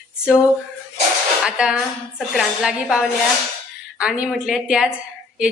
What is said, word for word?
so आतां संक्रांत लागीं पावल्या आनी म्हटल्यार त्याच